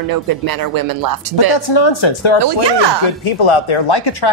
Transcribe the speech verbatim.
no good men or women left. But that, that's nonsense. There are oh, plenty yeah. of good people out there, like Attract